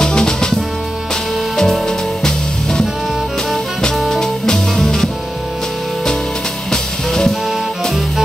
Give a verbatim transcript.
(no speech)